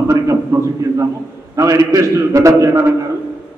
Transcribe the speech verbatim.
సరిగ్గా ప్రొసీడ్ చేద్దాము. నా రిక్వెస్ట్ గడ్డం జయనారాయణ గారు